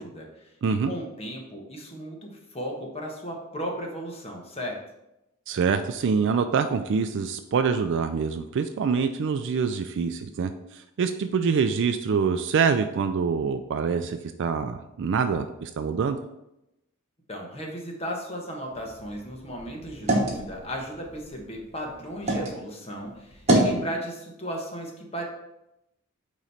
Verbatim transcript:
E com Uhum. o tempo, isso muda o foco para a sua própria evolução, certo? Certo, sim, anotar conquistas pode ajudar mesmo, principalmente nos dias difíceis, né? Esse tipo de registro serve quando parece que está nada está mudando? Então, revisitar suas anotações nos momentos de dúvida ajuda a perceber padrões de evolução e lembrar de situações que